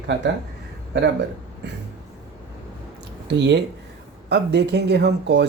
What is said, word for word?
खाता बराबर। तो ये अब देखेंगे हम कॉज